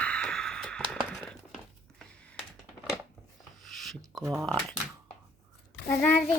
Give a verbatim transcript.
Шикарно.